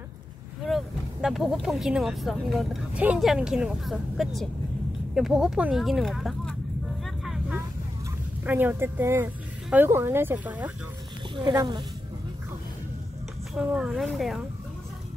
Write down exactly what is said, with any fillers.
물어, 나 보고폰 기능 없어. 이거 체인지하는 기능 없어. 그치? 이거 보고폰이 이 기능 없다. 응? 아니 어쨌든 얼공 안 하실 거예요? 네. 대답만. 얼공 안 한대요.